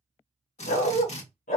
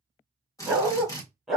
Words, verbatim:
(no speech)